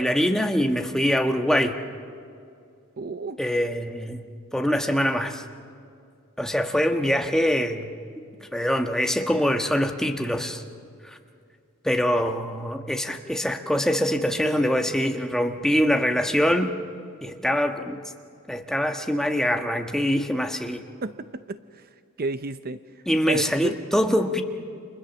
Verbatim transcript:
bailarina y me fui a Uruguay eh, por una semana más. O sea, fue un viaje redondo. Ese es como son los títulos. Pero esas, esas cosas, esas situaciones donde vos decís, rompí una relación y estaba, estaba así mal y arranqué y dije más sí. ¿Qué dijiste? Y me salió todo bien.